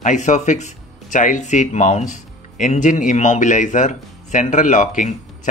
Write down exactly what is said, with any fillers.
Isofix child seat mounts, engine immobilizer, central locking,